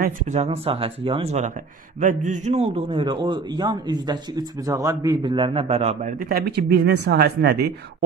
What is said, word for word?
üçbucağın sahəsi yan üz var axı və düzgün olduğuna görə o yan üzdəki üçbucaqlar bir-birlərinə bərabərdir. Təbii ki, birinin sahəsi nədir?